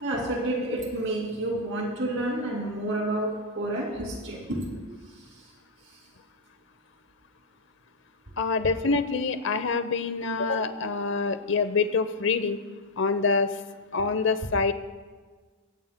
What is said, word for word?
Yeah, so did it make you want to learn and more about Korean history? Uh, definitely, I have been uh, uh, a bit of reading on the s- on the site